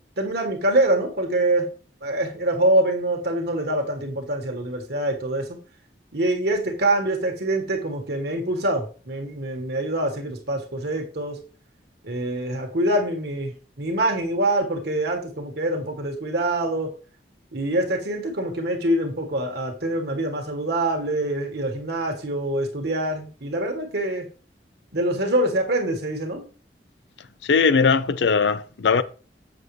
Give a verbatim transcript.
terminar mi carrera, ¿no? Porque eh, era joven, ¿no? Tal vez no le daba tanta importancia a la universidad y todo eso. Y, y este cambio, este accidente, como que me ha impulsado, me, me, me ha ayudado a seguir los pasos correctos, eh, a cuidar mi, mi, mi imagen igual, porque antes como que era un poco descuidado. Y este accidente como que me ha hecho ir un poco a, a tener una vida más saludable, ir al gimnasio, estudiar. Y la verdad que de los errores se aprende, se dice, ¿no? Sí, mira, escucha, la verdad.